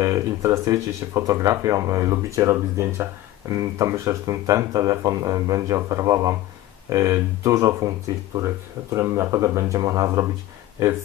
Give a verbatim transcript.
interesujecie się fotografią, lubicie robić zdjęcia, to myślę, że ten, ten telefon będzie oferował Wam dużo funkcji, których, którym naprawdę będzie można zrobić w